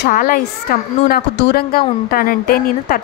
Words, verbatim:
చాలా ఇష్టం. నువ్వు నాకు దూరంగా ఉంటానంటే నేను